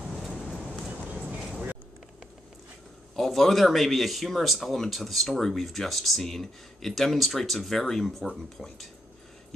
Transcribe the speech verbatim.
Although there may be a humorous element to the story we've just seen, it demonstrates a very important point.